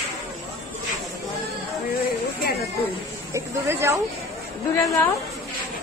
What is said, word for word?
वो क्या था तू? एक दूर जाओ, दूर जाओ।